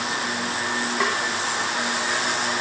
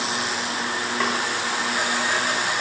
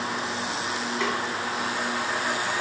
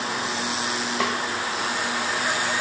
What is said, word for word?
(no speech)